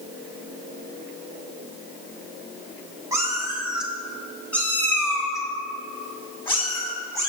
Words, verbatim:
(no speech)